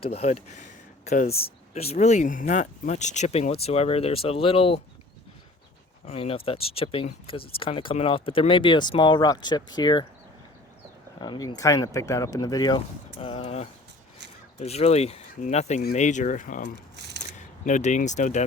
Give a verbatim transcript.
to the hood, because there's really not much chipping whatsoever. There's a little, I don't even know if that's chipping because it's kind of coming off, but there may be a small rock chip here. Um, you can kind of pick that up in the video. Uh, there's really nothing major. Um, no dings, no dents.